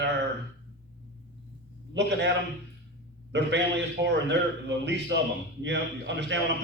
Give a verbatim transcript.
are looking at them, their family is poor and they're the least of them. You know, you understand what I'm